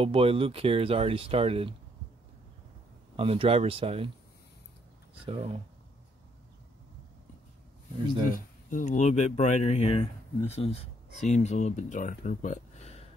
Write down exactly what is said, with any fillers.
Old boy Luke here has already started on the driver's side. So there's the. It's a little bit brighter here. This one seems a little bit darker, but